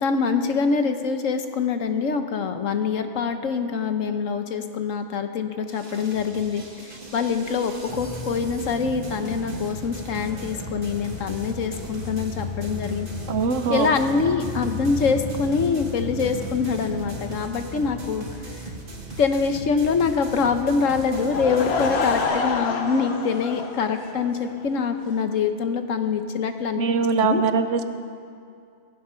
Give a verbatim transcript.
తను మంచిగానే రిసీవ్ చేసుకున్నాడండి. ఒక వన్ ఇయర్ పాటు ఇంకా మేము లవ్ చేసుకున్న తర్వాత ఇంట్లో చెప్పడం జరిగింది. వాళ్ళ ఇంట్లో ఒప్పుకోకపోయినా సరే తనే నా కోసం స్టాండ్ తీసుకొని నేను తన్నే చేసుకుంటానని చెప్పడం జరిగింది. ఓహో! ఇలా అన్నీ అర్థం చేసుకొని పెళ్లి చేసుకుంటాడనమాట. కాబట్టి నాకు తిన విషయంలో నాకు ఆ ప్రాబ్లం రాలేదు. దేవుడు కూడా కరెక్ట్‌గా నీకు తినే కరెక్ట్ అని చెప్పి నాకు నా జీవితంలో తననిచ్చినట్లు మీరు లవ్ అనిపించింది. మ్యారేజ్